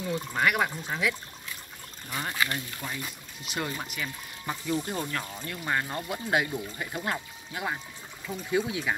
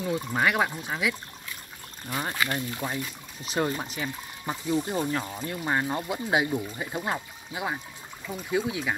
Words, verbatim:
nuôi thoải mái các bạn, không sao hết. Đó, đây mình quay sơ các bạn xem. Mặc dù cái hồ nhỏ nhưng mà nó vẫn đầy đủ hệ thống lọc nha các bạn, không thiếu cái gì cả.